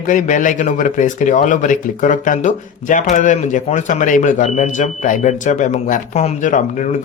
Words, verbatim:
કરી bell icon ઉપર press કરી ઓલ ઉપર ક્લિક કરો રखता जे फल जे कौन समय प्राइवेट जॉब प्राइवेट जॉब एवं work from home job update